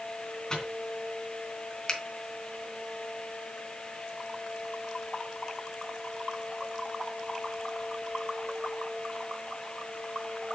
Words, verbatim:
(no speech)